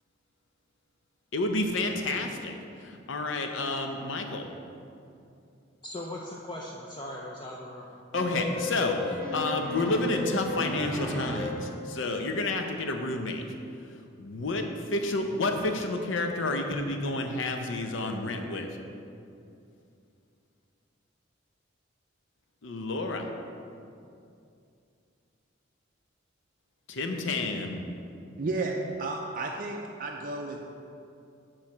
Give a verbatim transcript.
It would be fantastic. All right, um, Michael. So what's the question? Sorry, I was out of the room. Okay, so um, we're living in tough financial times, so you're gonna have to get a roommate. What fictional what fictional character are you gonna be going halvesies on rent with? Laura. Tim Tam. Yeah, uh, I think I'd go with